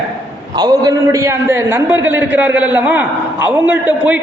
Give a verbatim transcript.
அவர்களுடைய அந்த நண்பர்கள் இருக்கிறார்கள் அல்லவா, அவங்கள்ட்ட போய்